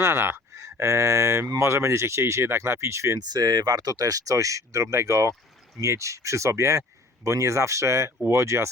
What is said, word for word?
banana. E, może będziecie chcieli się jednak napić, więc warto też coś drobnego mieć przy sobie, bo nie zawsze łodzia